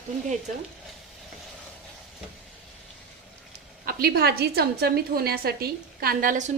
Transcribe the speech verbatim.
परतून घ्यायचं। आपली भाजी चमचमीत होण्यासाठी कांदा लसूण